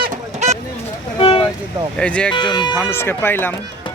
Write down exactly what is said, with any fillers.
এই যে একজন মানুষকে পাইলাম